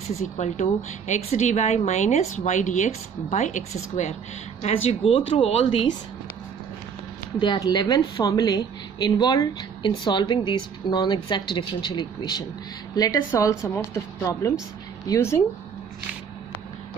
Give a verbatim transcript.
is equal to x dy minus y dx by x square. As you go through all these, there are eleven formulae involved in solving these non-exact differential equation. Let us solve some of the problems using